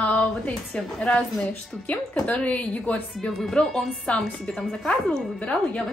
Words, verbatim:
вот эти разные штуки, которые Егор себе выбрал. Он сам себе там заказывал, выбирал, и я